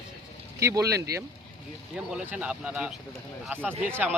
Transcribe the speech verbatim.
কি বললেন DM? DM বলেছেন আপনারা আশ্বাস দিয়েছে